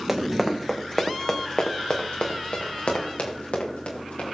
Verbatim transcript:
(no speech)